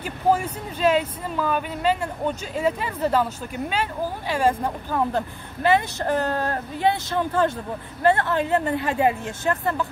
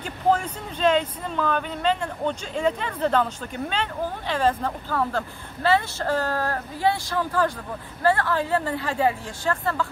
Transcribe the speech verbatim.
ki, polisin rəisinin mavini mənlə o cür elə tərzdə danışdı ki, mən onun əvəzinə utandım. Məni, yəni şantajdır bu. Məni ailəmlə hədəliyir. Şəxsən bax,